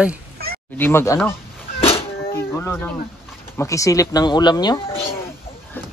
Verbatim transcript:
Ay, hindi mag ano, makigulo ng, makisilip ng ulam nyo.